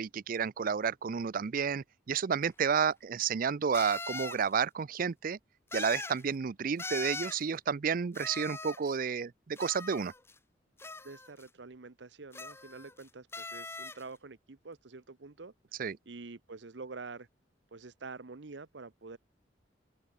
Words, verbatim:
y que quieran colaborar con uno también. Y eso también te va enseñando a cómo grabar con gente y a la vez también nutrirte de ellos y ellos también reciben un poco de, de cosas de uno. De esta retroalimentación, ¿no? A final de cuentas, pues es un trabajo en equipo hasta cierto punto. Sí. Y pues es lograr pues esta armonía para poder